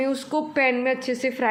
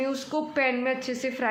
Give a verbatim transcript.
उसको पैन में अच्छे से फ्राई